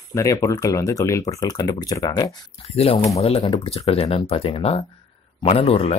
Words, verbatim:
நிறைய பொருட்கள் வந்து தொல்லியல் பொருட்கள் கண்டுபிடிச்சிருக்காங்க. இதில் அவங்க முதல்ல கண்டுபிடிச்சிருக்கிறது என்னென்னு பார்த்தீங்கன்னா, மணலூரில்